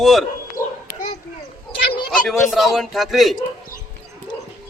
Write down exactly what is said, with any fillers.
Abhimanyu Ravan Thackeray